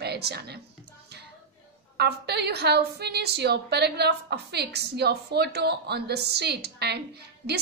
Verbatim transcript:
पहचाने। After you have finished your paragraph, affix your photo on the sheet and